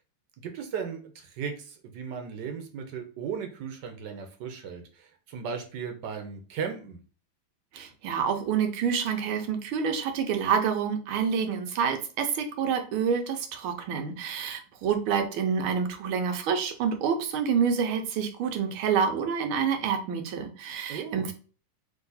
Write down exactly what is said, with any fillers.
Gibt es denn Tricks, wie man Lebensmittel ohne Kühlschrank länger frisch hält? Zum Beispiel beim Campen? Ja, auch ohne Kühlschrank helfen kühle, schattige Lagerung, Einlegen in Salz, Essig oder Öl, das Trocknen. Brot bleibt in einem Tuch länger frisch und Obst und Gemüse hält sich gut im Keller oder in einer Erdmiete. Empf Oh.